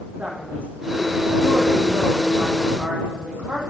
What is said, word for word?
Doctor B.